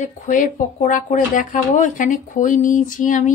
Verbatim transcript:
খইয়ের পকোড়া করে দেখাবো। এখানে খই নিয়েছি আমি